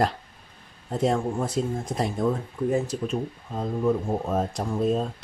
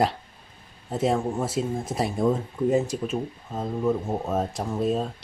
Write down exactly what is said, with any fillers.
Nào, thì em cũng xin chân thành cảm ơn quý anh chị cô chú luôn luôn ủng hộ trong cái